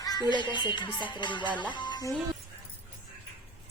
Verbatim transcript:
Tuh guys, bisa keren wala.